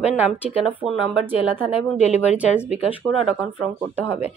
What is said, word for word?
নাম, ঠিকানা, phone number, জেলা, থানা এবং ডেলিভারি চার্জ বিকাশ করে অর্ডার কনফার্ম করতে হবে।